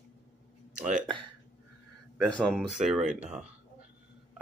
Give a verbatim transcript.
That's all I'm going to say right now.